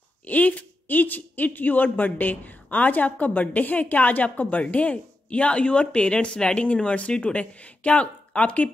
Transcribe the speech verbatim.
if each it your birthday, आज आपका birthday है, क्या आज आपका बर्थडे है, या your parents wedding anniversary today, क्या आपके